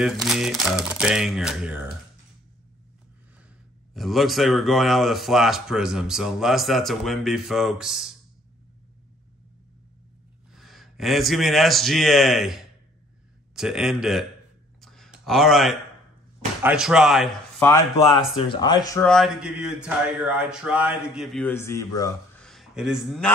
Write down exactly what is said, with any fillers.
Give me a banger here. It looks like we're going out with a flash prism. So unless that's a Wimby, folks. And it's going to be an S G A to end it. All right. I tried. Five blasters. I tried to give you a tiger. I tried to give you a zebra. It is not.